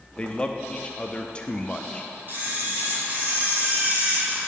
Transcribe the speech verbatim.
They loved each other too much.